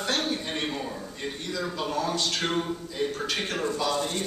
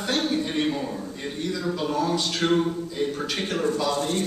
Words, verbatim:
thing anymore. It either belongs to a particular body